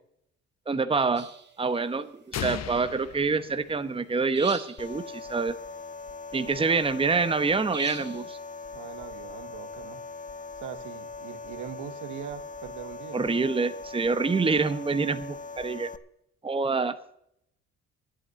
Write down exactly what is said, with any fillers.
¿Dónde Pava? Ah, bueno, o sea, Pava creo que vive cerca de donde me quedo yo, así que buchi, ¿sabes? ¿Y qué se vienen? ¿Vienen en avión o vienen en bus? No, en avión, en roca, ¿no? O sea, si ir, ir en bus sería perder un día. Horrible, sería horrible ir en, venir en bus, marica. Joda.